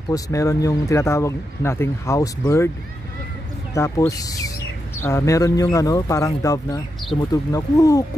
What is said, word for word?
Tapos meron yung tinatawag nating house bird. Tapos uh, meron yung ano, parang dove na tumutugnog.